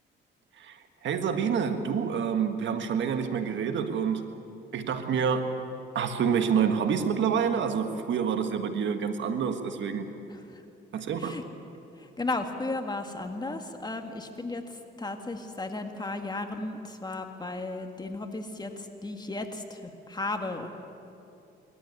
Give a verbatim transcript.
Hey Sabine, du, ähm, wir haben schon länger nicht mehr geredet und ich dachte mir, hast du irgendwelche neuen Hobbys mittlerweile? Also früher war das ja bei dir ganz anders, deswegen erzähl mal. Genau, früher war es anders. Ähm, ich bin jetzt tatsächlich seit ein paar Jahren zwar bei den Hobbys jetzt, die ich jetzt habe